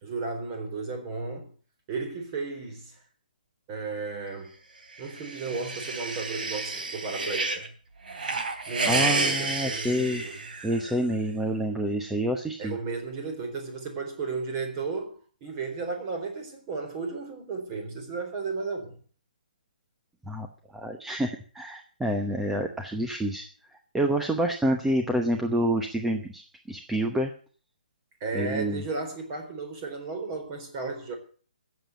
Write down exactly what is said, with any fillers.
Jurado número dois é bom. Ele que fez é, um filme que ganhou o Oscar sobre uma lutadora de boxe que ficou paraplégica. Ah, sei. Esse aí mesmo, eu lembro. Esse aí eu assisti. É o mesmo diretor. Então, se você pode escolher um diretor e ver, ele já tá com noventa e cinco anos. Foi o último filme que ele fez. Não sei se ele vai fazer mais algum. Rapaz. É, é, acho difícil. Eu gosto bastante, por exemplo, do Steven Spielberg. É, tem Ele, Jurassic Park novo chegando logo logo com a Scarlett Johansson.